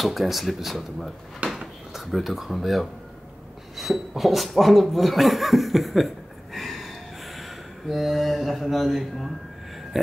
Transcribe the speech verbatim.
Toch geen slippen zetten, maar het gebeurt ook gewoon bij jou. Ontspannen, broer. Nee, even nadenken, man.